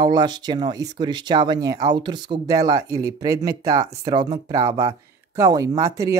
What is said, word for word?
ovlašćeno iskorišćavanje autorskog dela ili predmeta srodnog prava, kao i materijalno